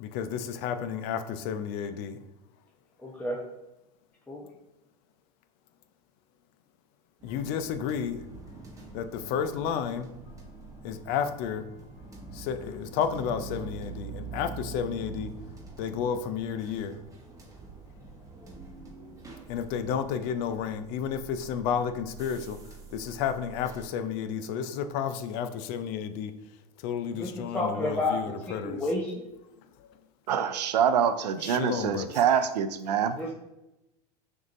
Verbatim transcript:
because this is happening after seventy A D. Okay. Cool. You just agreed that the first line is after, is talking about seventy A D, and after seventy A D, they go up from year to year. And if they don't, they get no rain, even if it's symbolic and spiritual. This is happening after seventy A D, so this is a prophecy after seventy A D, totally destroying the worldview of the preterists. Uh, shout out to Genesis Caskets, man.